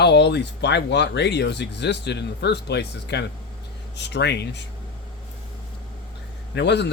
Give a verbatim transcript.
how all these five watt radios existed in the first place is kind of strange. And it wasn't